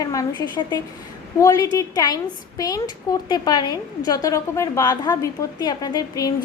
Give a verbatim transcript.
মানুষের সাথে quality time spend করতে পারেন। যত রকমের বাধা বিপত্তি আপনাদের প্রেম